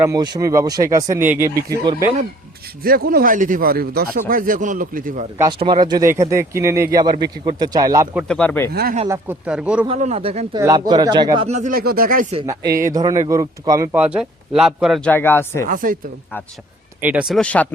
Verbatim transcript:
মৌসুমী ব্যবসায়ীর কাছে নিয়ে গিয়ে বিক্রি করবে, যে কোনো ভাই নিতে পারবে, দর্শক ভাই যে কোনো লোক নিতে পারবে। কাস্টমাররা যদি এখান থেকে কিনে নিয়ে গিয়ে আবার বিক্রি করতে চায় লাভ করতে পারবে? হ্যাঁ হ্যাঁ লাভ করতে পারবে। গরু ভালো না দেখেন তো, লাভ করার জায়গা পাবনা জেলায় কেউ দেখাইছে না, এই ধরনের গরু কমই পাওয়া যায়, লাভ করার জায়গা আছে, আছেই তো। আচ্ছা, এটা ছিল সাত